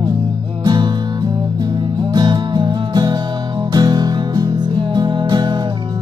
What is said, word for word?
(no speech)